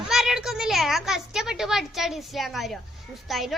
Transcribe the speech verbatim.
എടുക്കുന്നില്ല. ഞാൻ കഷ്ടപ്പെട്ട് പഠിച്ചാണ് ഇസ്ലാം കാര്യം. ഉസ്താദിനോട്